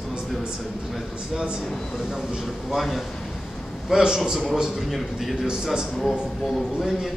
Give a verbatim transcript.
Хто нас дивиться інтернет-трансляції, перейдемо до жеребкування. Першого в цьому році турніру під егідою Асоціації дворового футболу в Волині.